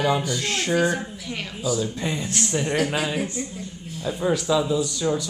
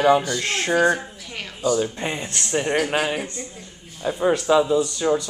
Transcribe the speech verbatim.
on her shirt. Oh, they're pants. They're nice. I first thought those shorts